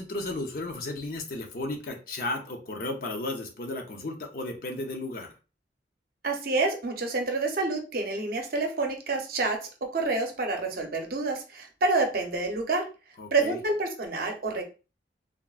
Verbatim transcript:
centros de salud suelen ofrecer líneas telefónicas, chat o correo para dudas después de la consulta o depende del lugar. Así es, muchos centros de salud tienen líneas telefónicas, chats o correos para resolver dudas, pero depende del lugar. Ok. Pregunta al personal o